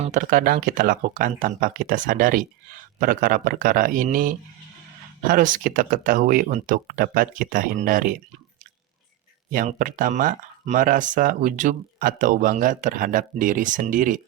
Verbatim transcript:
terkadang kita lakukan tanpa kita sadari. Perkara-perkara ini harus kita ketahui untuk dapat kita hindari. Yang pertama, merasa ujub atau bangga terhadap diri sendiri.